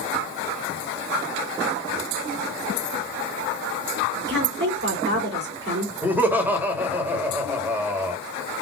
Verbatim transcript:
Can't think why Father doesn't come.